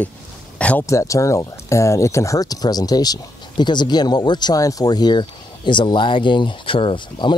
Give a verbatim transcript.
help that turnover, and it can hurt the presentation. Because again, what we're trying for here is a lagging curve. I'm going